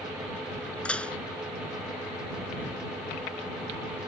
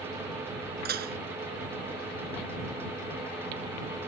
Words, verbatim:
(no speech)